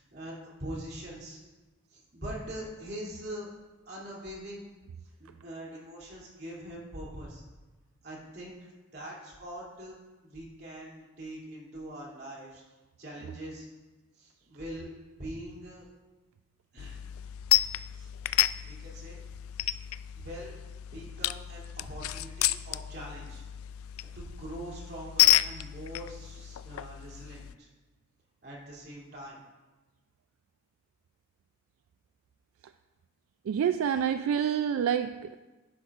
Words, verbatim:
and positions, but uh, his uh, unwavering uh, devotions gave him purpose. I think that's what uh, we can take into our lives. Challenges will being, uh, we can say, will become an opportunity of challenge to grow stronger and more uh, resilient at the same time. Yes, and I feel like